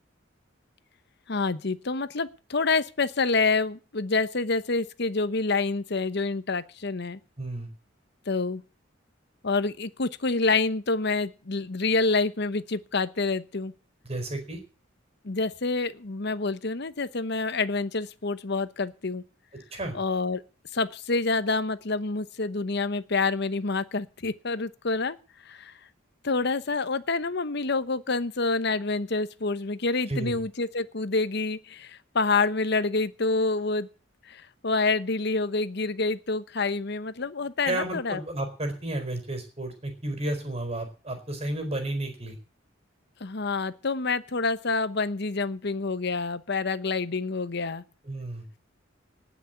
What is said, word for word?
हाँ जी, तो मतलब थोड़ा स्पेशल है, जैसे-जैसे इसके जो भी लाइन्स हैं, जो इंटरेक्शन है, हुँ। तो और इ कुछ-कुछ लाइन तो मैं ल रियल लाइफ में भी चिपकाते रहती हूँ। जैसे कि? जैसे मैं बोलती हूँ ना, जैसे मैं एडवेंचर स्पोर्ट्स बहुत करती हूँ अच्छा। और सबसे ज़्यादा मतलब मुझसे दुनिया में प्यार मेरी माँ करती है, और उसको ना थोड़ा-सा होता है ना मम्मी लोगों को कंसर्न एडवेंचर स्पोर्ट्स में कि अरे इतने जी। ऊँचे से कूदेगी, पहाड़ में लड़ गई तो वो वायर ढीली हो गई, गिर गई तो खाई में, मतलब होता है क्या ना थोड़ा। मतलब आप करती हैं एडवेंचर स्पोर्ट्स में? क्यूरियस हूँ अब, आप आप तो सही में बनी निकली। हाँ, तो मैं थोड़ा-सा बंजी जंपिंग हो गया, पैराग्लाइडिंग हो गया, हुँ।